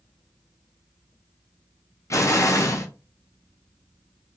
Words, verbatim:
(no speech)